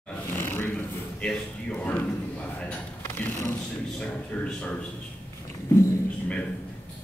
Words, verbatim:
An agreement with S G R to provide interim city secretary services. Mister Mayor.